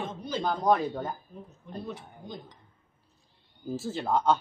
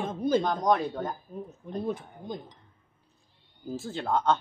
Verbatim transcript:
妈毛的多了。你自己拿啊。